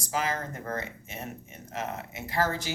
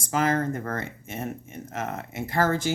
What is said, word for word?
inspiring, they're very in, in, uh, encouraging.